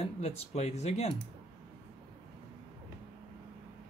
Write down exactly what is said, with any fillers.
And let's play this again.